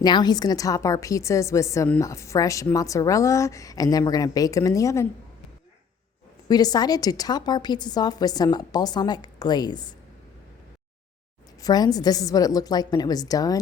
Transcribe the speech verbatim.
Now he's gonna top our pizzas with some fresh mozzarella, and then we're gonna bake them in the oven. We decided to top our pizzas off with some balsamic glaze. Friends, this is what it looked like when it was done.